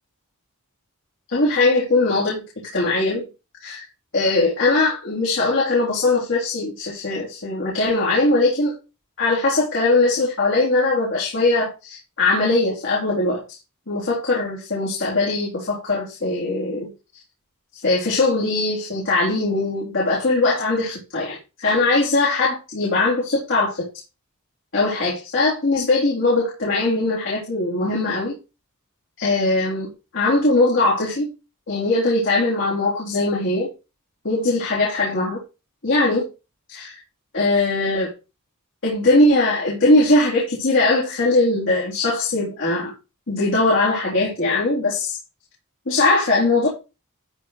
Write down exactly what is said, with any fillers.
أول حاجة يكون ناضج اجتماعيًا. آآ أنا مش هاقول لك أنا باصنّف نفسي في في في مكان معيّن، ولكن على حسب كلام الناس اللي حواليّا إن أنا بابقى شوية عملية في أغلب الوقت، بافكّر في مستقبلي، بافكّر في في في شغلي، في تعليمي، بابقى طول الوقت عندي خطة يعني، فأنا عايزة حد يبقى عنده خطة على الخطة، أول حاجة، فبالنسبة لي النضج اجتماعيًا دي من الحاجات المهمة أوي. آمم، عنده نضج عاطفي، يعني يقدر يتعامل مع المواقف زي ما هي، ويدّي للحاجات حجمها. يعني آآ الدنيا الدنيا فيها حاجات كتيرة أوي تخلّي ال الشخص يبقى بيدوّر على حاجات يعني، بس مش عارفة الموضوع